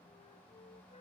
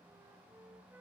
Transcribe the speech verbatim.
(no speech)